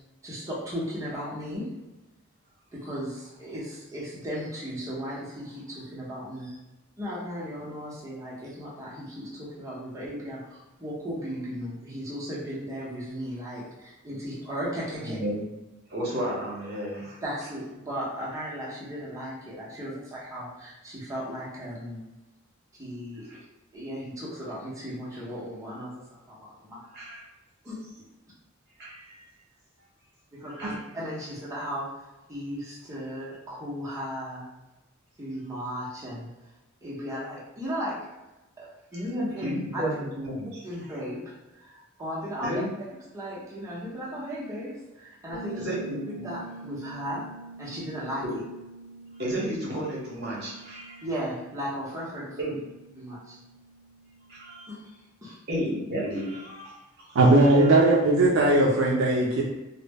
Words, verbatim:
to stop talking about me because it's it's them two, so why does he keep talking about me? No, apparently I'm gonna say like it's not that he keeps talking about me, but it'd be a Woko baby. No, he's also been there with me, like into or kekeke. What's what around yeah. That's it. But apparently like she didn't like it. Like she was just like how she felt like um he yeah, he talks about me too much or what or what and I was just like, oh man. Because and then she said how he used to call her too much and it'd be like, you know, like me and him, I call him babe, or I'd be like, oh hey babes, like you know, he'd be like, oh hey babes, and I think he did that with her, and she didn't like it. Exactly, used to call her too much. Yeah, like of reference hey. Too much. Hey, Daddy. I mean, is it that your friend that you